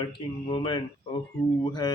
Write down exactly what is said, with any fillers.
working woman who has